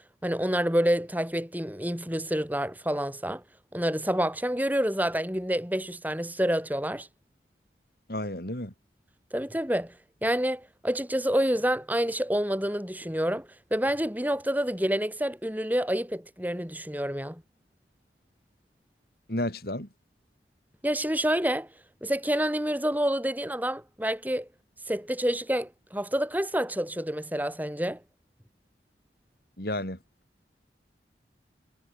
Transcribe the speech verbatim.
Hani onlar da böyle takip ettiğim influencer'lar falansa. Onları da sabah akşam görüyoruz zaten. Günde beş yüz tane story atıyorlar. Aynen, değil mi? Tabii tabii. Yani açıkçası o yüzden aynı şey olmadığını düşünüyorum. Ve bence bir noktada da geleneksel ünlülüğe ayıp ettiklerini düşünüyorum ya. Ne açıdan? Ya şimdi şöyle. Mesela Kenan İmirzalıoğlu dediğin adam belki sette çalışırken haftada kaç saat çalışıyordur mesela sence? Yani